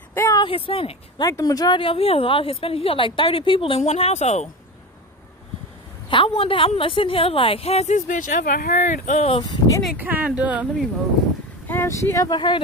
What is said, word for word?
They're all Hispanic. Like the majority of here is all Hispanic. You got like thirty people in one household. I wonder, I'm like sitting here like, has this bitch ever heard of any kind of, let me move. Has she ever heard of